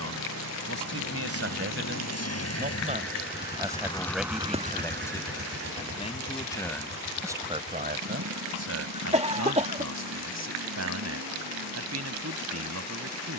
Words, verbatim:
must give me such evidence, not much, as had already been collected, and then to adjourn, as proprietor, Sir Alexander Castlereagh, sixth baronet, had been a good deal of a recluse.